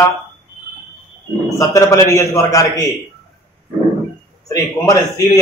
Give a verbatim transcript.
సత్తెనపల్లి నియోజకవర్గానికి శ్రీ కుమ్మరి శ్రీ